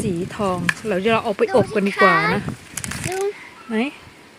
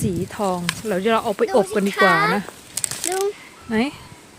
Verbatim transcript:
สีทองเราจะเราเอาไปอบกันดีกว่านะไหน